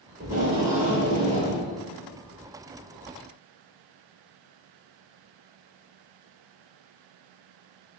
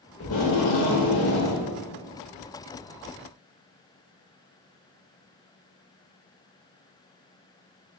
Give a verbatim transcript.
(no speech)